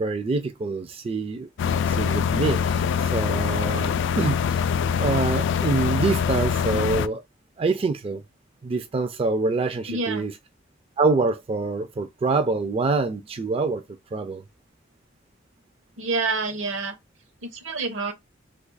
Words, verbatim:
very difficult to see, see with me. So uh, in distance, so I think so. Distance so relationship Yeah. is hour for for travel, one two hours for travel. Yeah, yeah. It's really hard.